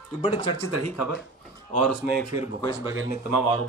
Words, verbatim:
तो बड़े चर्चित रही खबर और उसमें फिर भूपेश बघेल ने तमाम आरोप